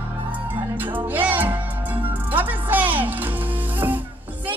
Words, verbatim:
Yeah. What is it?